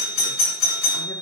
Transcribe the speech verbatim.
(no speech)